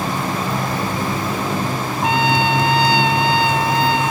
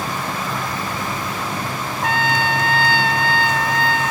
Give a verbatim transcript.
(no speech)